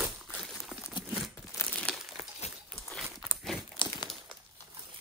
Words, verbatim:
(no speech)